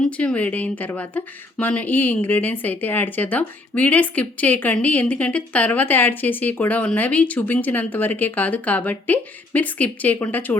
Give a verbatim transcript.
కొంచెం వేడైన తర్వాత మనం ఈ ఇంగ్రీడియంట్స్ అయితే యాడ్ చేద్దాం. వీడియో స్కిప్ చేయకండి, ఎందుకంటే తర్వాత యాడ్ చేసి కూడా ఉన్నవి చూపించినంత వరకే కాదు, కాబట్టి మీరు స్కిప్ చేయకుండా చూడండి.